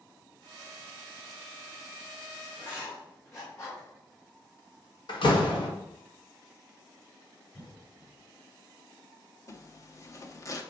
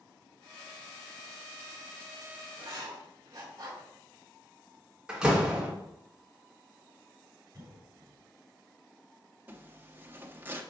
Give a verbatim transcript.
(no speech)